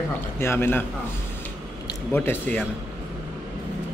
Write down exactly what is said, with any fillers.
यहाँ में ना बहुत टेस्टी है यहाँ में।